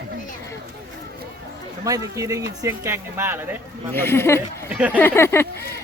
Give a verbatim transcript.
ทำไมตะกี้ได้ยินเสียงแกงในบ้านแล้วเด้